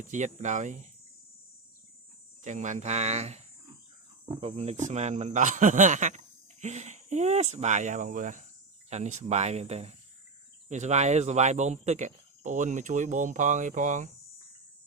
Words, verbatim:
chết đói chẳng màn thaผมนึกสมานมันดอสบายอะบางเวลาฉันนี่สบายเป็นแต่มีสบายสบายบ่มตึกอะโอนมาช่วยบ่มพองไอ้พอง